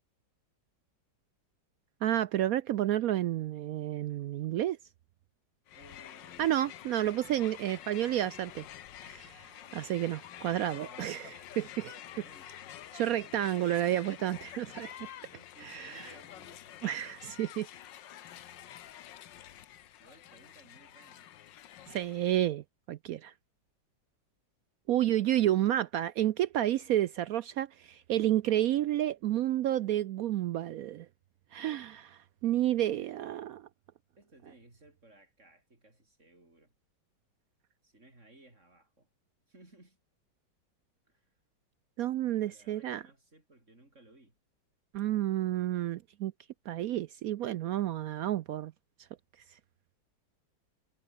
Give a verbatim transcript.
Ah, pero habrá que ponerlo en, en inglés. Ah, no, no, lo puse en español y hacerte. Así que no, cuadrado. Yo rectángulo le había puesto antes, no sabía. Sí, sí, cualquiera. Uy, uy, uy, un mapa. ¿En qué país se desarrolla el increíble mundo de Gumball? Ni idea. Esto tiene que ser por acá, estoy casi seguro. Si no es ahí, es abajo. ¿Dónde Pero la verdad que será? no sé porque nunca lo vi. Mm, ¿en qué país? Y bueno, vamos a, vamos por, yo qué sé.